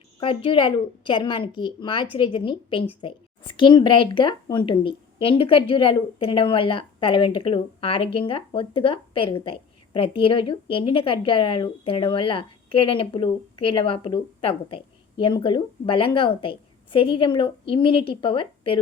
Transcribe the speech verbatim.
ఖర్జూరాలు చర్మానికి మాయిశ్చరైజర్ని పెంచుతాయి, స్కిన్ బ్రైట్గా ఉంటుంది. ఎండు ఖర్జూరాలు తినడం వల్ల తల వెంట్రుకలు ఆరోగ్యంగా ఒత్తుగా పెరుగుతాయి. ప్రతిరోజు ఎండిన ఖర్జూరాలు తినడం వల్ల కీళ్ళ నొప్పులు కీళ్ళ వాపులు తగ్గుతాయి, ఎముకలు బలంగా అవుతాయి, శరీరంలో ఇమ్యూనిటీ పవర్ పెరుగు